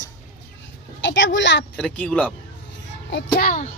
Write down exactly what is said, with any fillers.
এটা গোলাপ। এটা কি গোলাপ? এটা